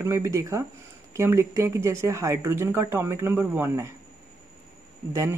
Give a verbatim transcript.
में भी देखा कि हम लिखते हैं कि जैसे हाइड्रोजन का एटॉमिक नंबर वन है, देन